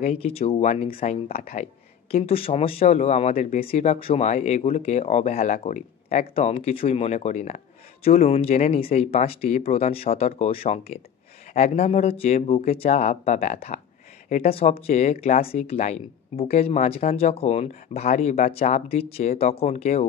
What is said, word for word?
আগেই কিছু warning sign পাঠাই, কিন্তু সমস্যা হলো আমাদের বেশিরভাগ সময় এগুলোকে অবহেলা করি, একদম কিছুই মনে করি না। চলুন জেনে নিই সেই পাঁচটি প্রধান সতর্ক সংকেত। এক নম্বর হচ্ছে বুকে চাপ বা ব্যথা। এটা সবচেয়ে ক্লাসিক লাইন। বুকের মাঝখান যখন ভারী বা চাপ দিচ্ছে তখন কেউ